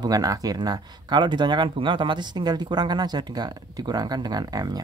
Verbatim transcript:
hubungan akhir. Nah, kalau ditanyakan bunga otomatis tinggal dikurangkan aja, tinggal dikurangkan dengan M-nya.